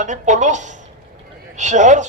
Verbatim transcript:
आणि पलूस शहर